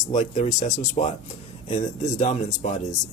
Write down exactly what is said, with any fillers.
like the recessive spot, and this dominant spot is